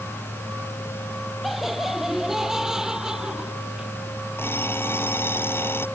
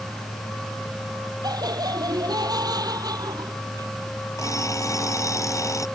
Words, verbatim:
(no speech)